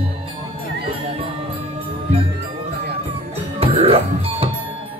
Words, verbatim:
(no speech)